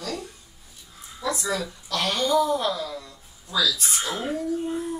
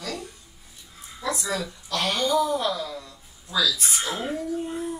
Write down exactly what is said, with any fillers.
Hmm? What's that? Ah, wait. Oh.